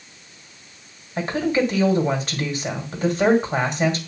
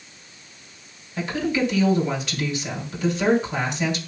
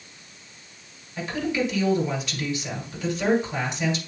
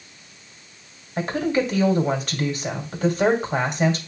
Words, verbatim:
I couldn't get the older ones to do so, but the third class answered